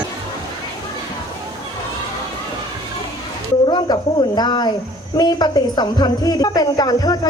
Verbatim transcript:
ร่วมกับผู้อื่นได้มีปฏิสัมพันธ์ที่เป็นการเทิด